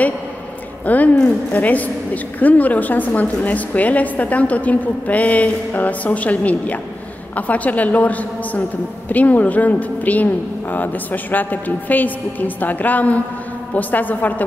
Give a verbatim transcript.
În rest, deci când nu reușeam să mă întâlnesc cu ele, stăteam tot timpul pe uh, social media. Afacerile lor sunt în primul rând prin, uh, desfășurate prin Facebook, Instagram, postează foarte